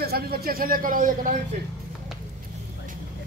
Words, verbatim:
सभी बच्चे से लेकर आओ एक लाइन से।